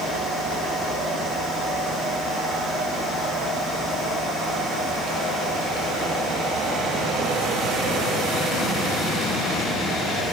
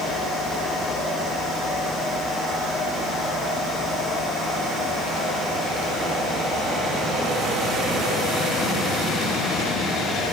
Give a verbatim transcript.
(no speech)